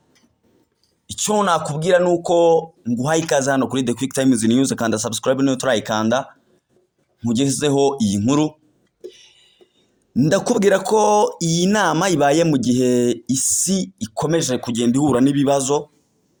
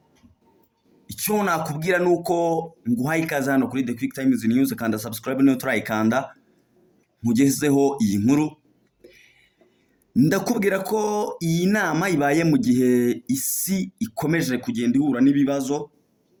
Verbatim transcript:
icyo nakubwira nuko nguhaye ikaze hano kuri The Quick Times News, kanda subscribe niyo turayikanda nkugezeho iyi nkuru. Ndakubwira ko iyi nama ibaye mu gihe isi ikomeje kugenda ihura n'ibibazo